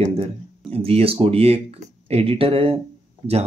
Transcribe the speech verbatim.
के अंदर V S code ये एक एडिटर है जहाँ